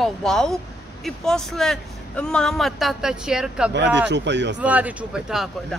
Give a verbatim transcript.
wow, i posle mama, tata, ćerka, brat. Vladi čupaj i ostalo. Vladi čupaj, tako je, da.